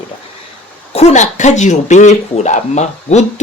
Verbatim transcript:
kun akka jiru beekuudha amma guutuu